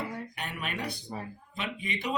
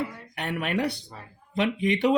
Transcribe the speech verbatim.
and minus one. one यही तो